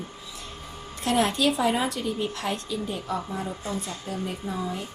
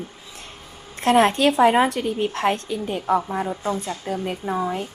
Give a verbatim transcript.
ขณะที่ Final จี ดี พี Price Index ออกมาลดลงจากเดิมเล็กน้อย